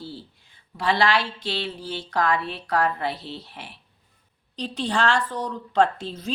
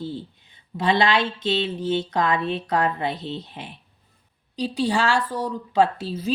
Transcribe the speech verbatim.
की भलाई के लिए कार्य कर रहे हैं। इतिहास और उत्पत्ति।